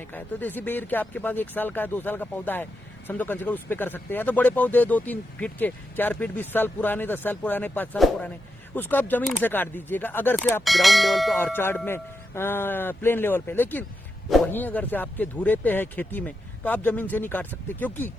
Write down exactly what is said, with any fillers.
है। तो देसी बेर के आपके पास एक साल का दो साल का पौधा है, समझो कम से कम उस पर कर सकते हैं। या तो बड़े पौधे दो तीन फीट के, चार फीट बीस साल पुराने, दस साल पुराने, पाँच साल पुराने, उसको आप जमीन से काट दीजिएगा। अगर से आप ग्राउंड लेवल पे, ऑर्चार्ड में, आ, प्लेन लेवल पे, लेकिन वहीं अगर से आपके धूरे पे है खेती में, तो आप जमीन से नहीं काट सकते, क्योंकि